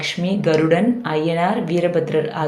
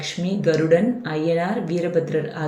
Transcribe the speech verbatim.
Lakshmi, Garudan, Ayyanar, Veerabhadrar